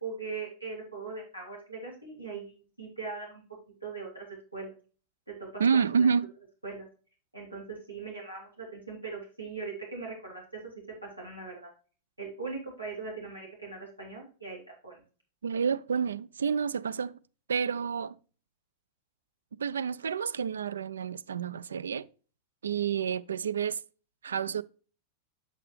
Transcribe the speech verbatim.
jugué el juego de Hogwarts Legacy y ahí sí te hablan un poquito de otras escuelas, te topas con Mm, ujú. estudiantes de otras escuelas. Entonces sí me llamaba mucho la atención, pero sí, ahorita que me recordaste eso, sí se pasaron, la verdad. El único país de Latinoamérica que no habla español y ahí la pones. Y ahí lo pone. Sí, no, se pasó. Pero, pues bueno, esperemos que no arruinen esta nueva serie. Y pues si ves House of